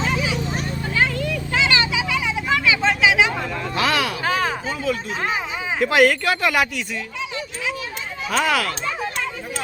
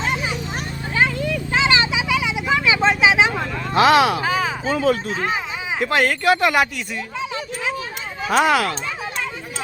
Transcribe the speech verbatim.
હા કોણ બોલતું હતું તે પા એ કેતા લાટી છે હા